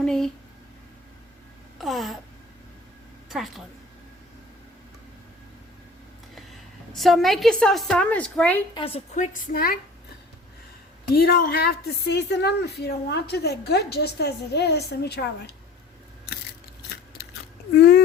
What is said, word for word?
Tony uh, Franklin. So make yourself some. It's great as a quick snack. You don't have to season them if you don't want to. They're good just as it is. Let me try one. Mm.